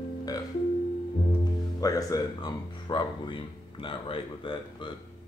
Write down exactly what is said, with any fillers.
F. Like I said, I'm probably not right with that, but